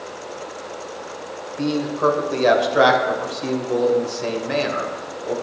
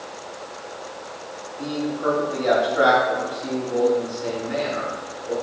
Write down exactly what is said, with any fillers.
being perfectly abstract but perceivable in the same manner.